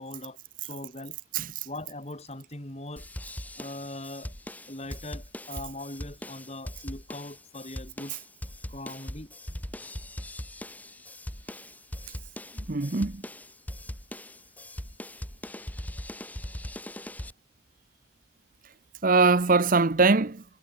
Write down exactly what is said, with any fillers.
hold up so well. What about something more uh, lighter? I'm always on the lookout for a good comedy. Hmm. Uh, for some time,